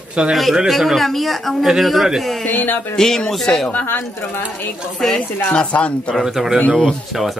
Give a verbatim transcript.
¿Son de naturales eh, o no? Una amiga, una ¿Es de naturales? Que... Sí, no, pero y museo. Más antro, más eco, sí. Para ese lado. Más antro. Ahora me estás perdiendo sí. vos, ya vas a